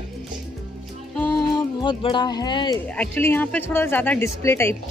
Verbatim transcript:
बहुत बड़ा है एक्चुअली। यहाँ पे थोड़ा ज़्यादा डिस्प्ले टाइप